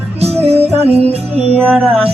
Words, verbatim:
Ini kan tiada